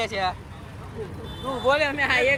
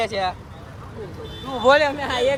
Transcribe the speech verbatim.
છે તું બોલ્યો મેં હા એક